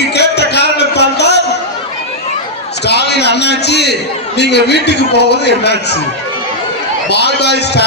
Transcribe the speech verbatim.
கேட்ட காரணத்தால் தான் ஸ்டாலின் அண்ணாச்சி நீங்க வீட்டுக்கு போவது என்னாச்சு? பாய் பாய்.